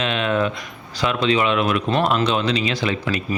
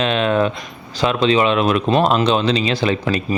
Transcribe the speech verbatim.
Sir பதிவாளரும் இருக்குமோ அங்கே வந்து நீங்கள் செலக்ட் பண்ணிக்கோங்க.